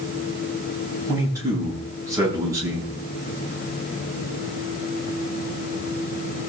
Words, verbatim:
"Me too," said Lucy.